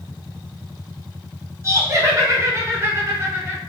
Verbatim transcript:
(no speech)